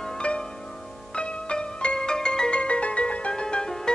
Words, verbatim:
(no speech)